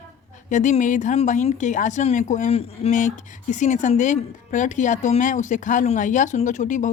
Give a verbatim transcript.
यदि मेरी धर्म बहन के आचरण में, में किसी ने संदेह प्रकट किया तो मैं उसे खा लूँगा। यह सुनकर छोटी बहू